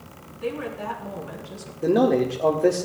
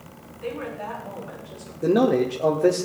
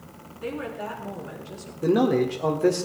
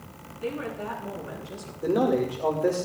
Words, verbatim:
They were at that moment just... The knowledge of this